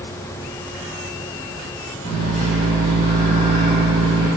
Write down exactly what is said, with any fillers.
(no speech)